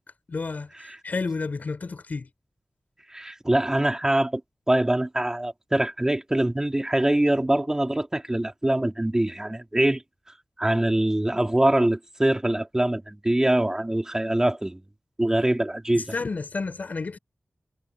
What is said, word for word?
اللي هو حلو ده بيتنططوا كتير. لا انا حابب، طيب انا حاقترح عليك فيلم هندي حيغير برضه نظرتك للافلام الهنديه، يعني بعيد عن الافوار اللي تصير في الافلام الهنديه وعن الخيالات الغريبه العجيبه دي. استنى استنى استنى انا جبت